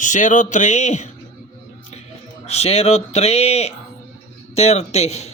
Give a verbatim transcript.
zero three zero three thirty.